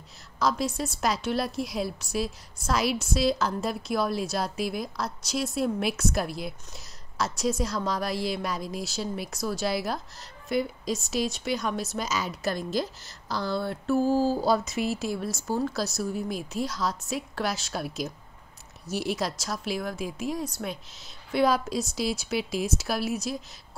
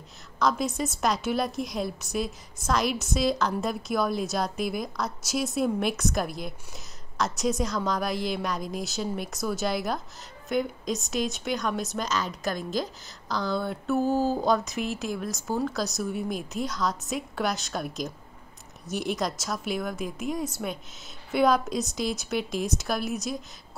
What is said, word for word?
आप इसे स्पैटुला की हेल्प से साइड से अंदर की ओर ले जाते हुए अच्छे से मिक्स करिए। अच्छे से हमारा ये मैरिनेशन मिक्स हो जाएगा। फिर इस स्टेज पे हम इसमें ऐड करेंगे टू और थ्री टेबलस्पून कसूरी मेथी हाथ से क्रश करके। ये एक अच्छा फ्लेवर देती है इसमें। फिर आप इस स्टेज पे टेस्ट कर लीजिए।